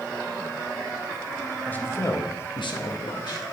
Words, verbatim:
As he fell, he saw a watch.